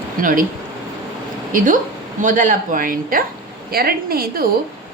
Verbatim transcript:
ನೋಡಿ, ಇದು ಮೊದಲ ಪಾಯಿಂಟ್. ಎರಡನೇದು